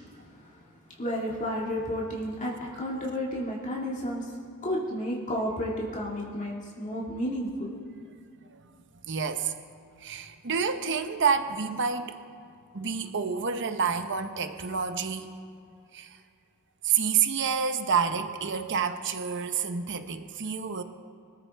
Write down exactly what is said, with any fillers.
Verified reporting and accountability mechanisms could make cooperative commitments more meaningful. Yes. Do you think that we might be over relying on technology? C C S, direct air capture, synthetic fuel.